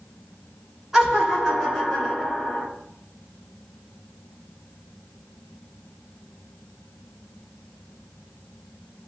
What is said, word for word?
(no speech)